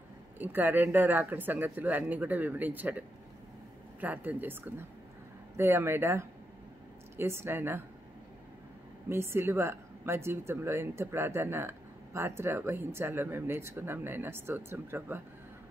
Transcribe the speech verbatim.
ఇంకా రెండో రాకడ సంగతులు అన్నీ కూడా వివరించాడు. ప్రార్థన చేసుకుందాం. దయామేడా యేసు నాయనా, మీ సిలువ మా జీవితంలో ఎంత ప్రాధాన్య పాత్ర వహించాలో మేము నేర్చుకున్నాం నాయనా. స్తోత్రం ప్రభా.